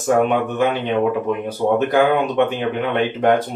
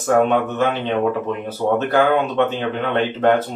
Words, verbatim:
அது மாதிரி தான் நீங்கள் ஓட்ட போவீங்க. ஸோ அதுக்காக வந்து பார்த்தீங்க அப்படின்னா லைட் பேட்ச்